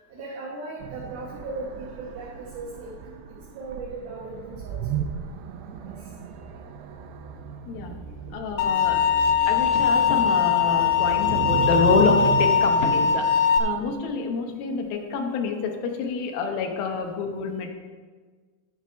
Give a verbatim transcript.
that avoid the profitable people practices like exploitative algorithms also. Yes. Yeah. Uh, I will share some uh, points about the role of tech companies. Uh, mostly, mostly in the tech companies, especially uh, like uh, Google,